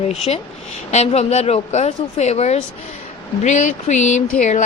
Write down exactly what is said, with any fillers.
and from the Rockers, who favors Brill Cream Hairline